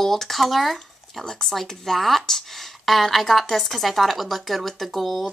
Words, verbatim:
gold color. It looks like that. And I got this because I thought it would look good with the gold